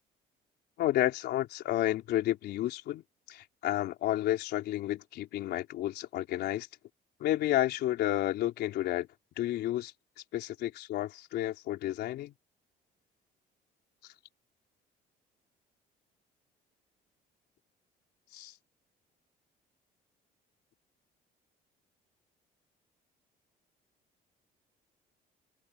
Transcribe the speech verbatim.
Oh, that sounds uh, incredibly useful. I'm always struggling with keeping my tools organized. Maybe I should uh, look into that. Do you use specific software for designing?